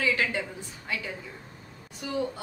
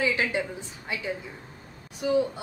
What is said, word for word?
Rated devils, I tell you. So